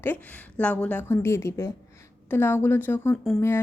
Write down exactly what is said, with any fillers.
লাউগুলো এখন দিয়ে দিবে। তো লাউগুলো যখন উমে